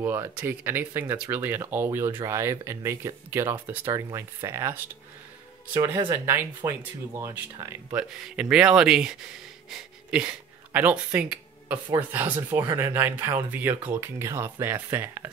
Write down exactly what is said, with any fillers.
uh, take anything that's really an all-wheel drive and make it get off the starting line fast. So it has a nine point two launch time, but in reality, it, I don't think a four thousand four hundred nine pound vehicle can get off that fast.